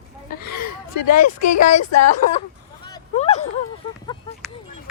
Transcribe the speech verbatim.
Si Daisuke guys ah.